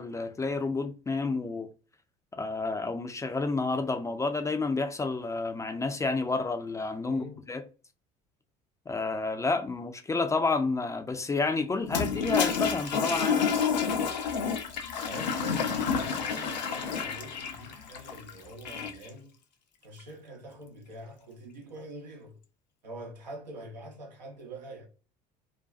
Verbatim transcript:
ال تلاقي روبوت نام و آآ أو مش شغال النهارده، الموضوع ده دايمًا بيحصل آه، مع الناس يعني برّه اللي عندهم روبوتات. آآ لأ مشكلة طبعًا، آه، بس يعني كل الحاجات ليها أسبابها، أنت طبعًا عارف. الشركة بتعمل أوردر معين، فالشركة هتاخد بتاعك وتديك واحد غيره، أو هت- حد هيبعت لك حد بقى